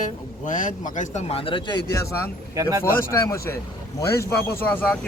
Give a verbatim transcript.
गोंयांत म्हाका दिसता मांद्राच्या इतिहासान फर्स्ट टायम अशें महेश बाब असो आसा की